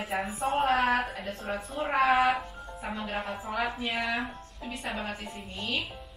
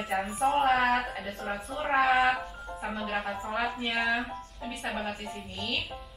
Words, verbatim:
bacaan sholat, ada surat-surat sama gerakan sholatnya, itu bisa banget di sini.